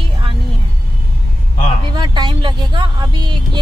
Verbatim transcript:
आनी है। अभी वहाँ टाइम लगेगा। अभी ये